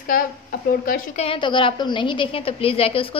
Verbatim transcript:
का अपलोड कर चुके हैं, तो अगर आप लोग नहीं देखें तो प्लीज़ जाके उसको